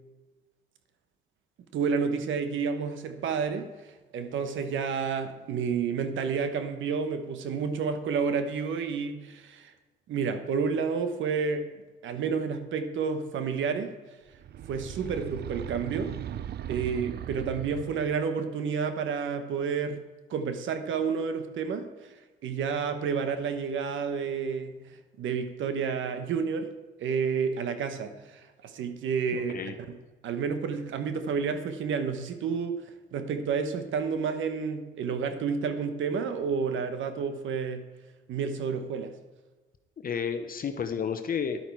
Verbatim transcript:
tuve la noticia de que íbamos a ser padres, entonces ya mi mentalidad cambió, me puse mucho más colaborativo y mira, por un lado fue, al menos en aspectos familiares, fue súper brusco el cambio, eh, pero también fue una gran oportunidad para poder conversar cada uno de los temas y ya preparar la llegada de, de Victoria Junior eh, a la casa. Así que, okay. al menos por el ámbito familiar, fue genial. No sé si tú, respecto a eso, estando más en el hogar, ¿tuviste algún tema o la verdad todo fue miel sobre hojuelas? Eh, sí, pues digamos que